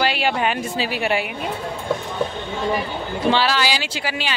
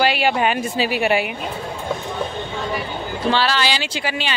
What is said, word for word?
या बहन जिसने भी कराई है। तुम्हारा आया नहीं, चिकन नहीं आया।